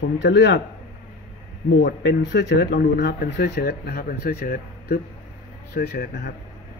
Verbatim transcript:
ผมจะเลือกโหมดเป็นเสื้อเชิ้ตลองดูนะครับเป็นเสื้อเชิ้ตนะครับเป็นเสื้อเชิ้ตตึ๊บเสื้อเชิ้ตนะครับ